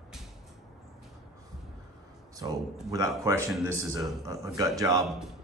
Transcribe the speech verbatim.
So without question, this is a, a gut job.